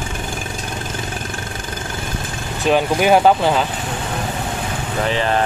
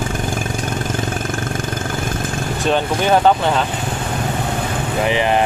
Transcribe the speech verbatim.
Sư anh cũng biết hớt tóc nữa hả? Rồi à...